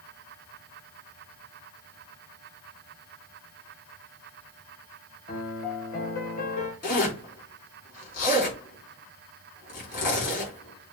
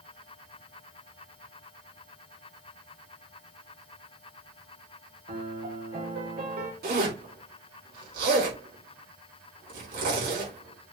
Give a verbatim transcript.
(no speech)